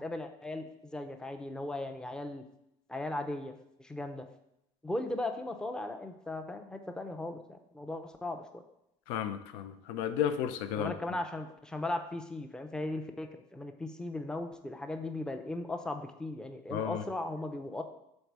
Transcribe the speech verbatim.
تقابل عيال زيك عادي، اللي هو يعني عيال عيال عاديه مش جامده. جولد بقى في مطالع، لا انت فاهم حته تانية خالص، يعني الموضوع صعب شويه. فاهمك فاهمك هبقى اديها فرصه كده وكمان كمان برضه. عشان عشان بلعب بي سي فاهم، فهي دي الفكره كمان. البي سي بالماوس بالحاجات دي بيبقى الام اصعب بكتير، يعني الام اه اسرع، هما بيبقوا